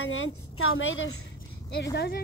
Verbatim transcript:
And then tell me there's, if it doesn't